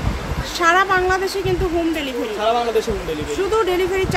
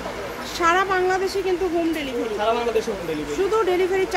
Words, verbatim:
সারা বাংলাদেশে কিন্তু home delivery, সারা বাংলাদেশে হোম ডেলিভারি, শুধু ডেলিভারি